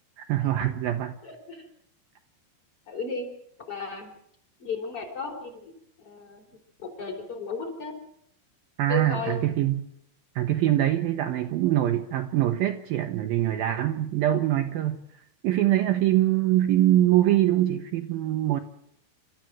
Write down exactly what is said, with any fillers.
Vâng, dạ vâng. Thử đi, hoặc là gì cũng ngày có phim uh, cuộc đời cho tôi ngủ quýt á, À, cứ à thôi. cái phim à cái phim đấy thấy dạo này cũng nổi à, nổi phết, triển nổi đình nổi đám đâu cũng nói cơ. Cái phim đấy là phim phim movie đúng không chị? Phim một